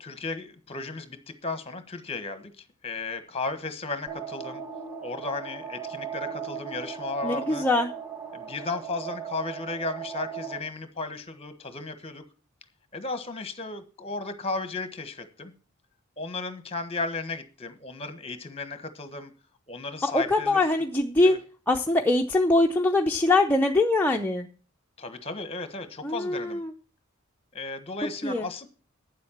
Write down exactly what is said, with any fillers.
Türkiye projemiz bittikten sonra Türkiye'ye geldik. Eee, kahve festivaline katıldım. Orada, hani, etkinliklere katıldım, yarışmalar Ne vardı. güzel. E, birden fazla, hani, kahveci oraya gelmişti. Herkes deneyimini paylaşıyordu, tadım yapıyorduk. E, daha sonra, işte, orada kahvecileri keşfettim. Onların kendi yerlerine gittim. Onların eğitimlerine katıldım. Onların A, o sahipleriyle kadar, hani, Evet. ciddi aslında eğitim boyutunda da bir şeyler denedin yani. Tabii, tabii. Evet, evet. Çok fazla denedim. Hımm. Eee, Çok dolayısıyla iyi. asıl